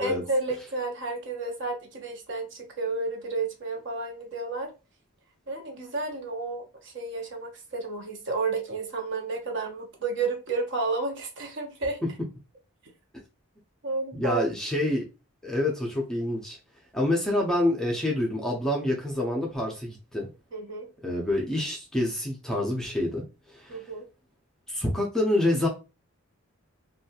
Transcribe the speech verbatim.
Evet. Entelektüel herkese saat ikide işten çıkıyor. Böyle bira içmeye falan gidiyorlar. Yani güzel o şeyi yaşamak isterim o hissi. Oradaki insanları ne kadar mutlu görüp görüp ağlamak isterim diye. Yani Ya farklı. şey, evet o çok ilginç. Ama mesela ben e, şey duydum. Ablam yakın zamanda Paris'e gitti. Hı hı, E, böyle iş gezisi tarzı bir şeydi. hı hı. Sokakların